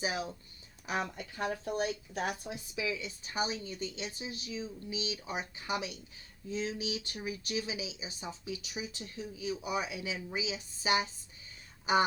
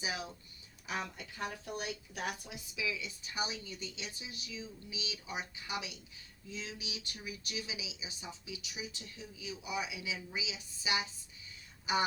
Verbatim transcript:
So um, I kind of feel like that's why Spirit is telling you the answers you need are coming. You need to rejuvenate yourself, be true to who you are, and then reassess